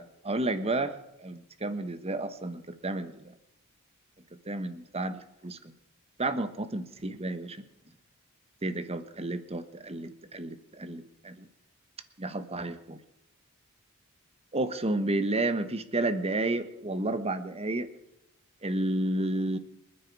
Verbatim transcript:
اقول لك بقى بتكمل ازاي اصلا. انت بتعمل انت بتعمل بتاع الكروسكم بعد ما الطماطم تسيح بقى يا باشا. تهدى كده وتقلب، تقعد تقلب تقلب تقلب تقلب، يا حط عليه الفول. اقسم بالله مفيش ثلاث دقايق ولا اربع دقايق ال...